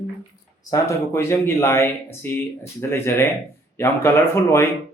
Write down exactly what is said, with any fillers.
ꯁꯥꯟꯇꯣꯏꯕ ꯀꯣꯏꯖꯝꯒꯤ ꯂꯥꯏ ꯑꯁꯤ ꯑꯁꯤꯗ ꯂꯩꯖꯔꯦ ꯌꯥꯝ ꯀꯂꯔꯐꯨꯜ ꯑꯣꯏ